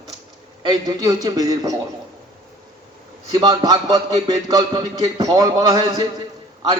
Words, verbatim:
এই দুটি হচ্ছে বেদের ফল। শ্রীমদ্ ভাগবতকে বেদকল্প বৃক্ষের ফল বলা হয়েছে, আর